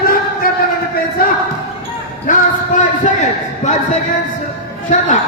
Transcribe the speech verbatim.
Five seconds. Five seconds. Shut up.